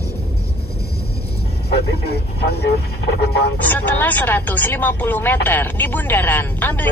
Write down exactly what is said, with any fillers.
Setelah seratus lima puluh meter di bundaran, ambil